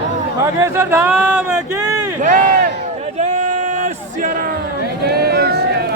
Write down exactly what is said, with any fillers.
बागेश्वर धाम की जय जय श्री राम।